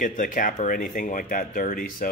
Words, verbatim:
get the cap or anything like that dirty. So